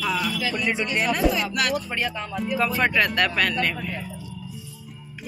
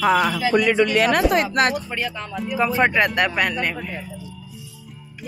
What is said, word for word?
हाँ खुली डुल्ली है ना, तो इतना बहुत बढ़िया काम आती है, कंफर्ट रहता है पहनने में।